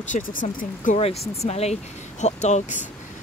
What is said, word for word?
or something gross and smelly, hot dogs.